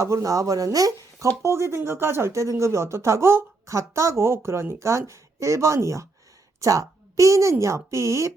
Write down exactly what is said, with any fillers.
답으로 나와버렸네. 겉보기 등급과 절대 등급이 어떻다고? 같다고. 그러니까 일 번이요. 자, B는요. B